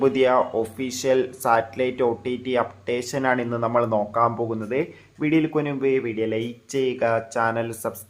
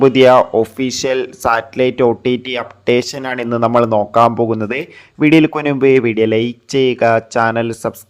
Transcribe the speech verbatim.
പുതിയ official satellite O T T അപ്ഡേഷനാണ് ഇന്ന് നമ്മൾ നോക്കാൻ പോകുന്നത്. വീഡിയോയിൽ മുൻപ് വീഡിയോ ലൈക്ക് ചെയ്യുക, ചാനൽ സബ്സ്ക്രൈബ്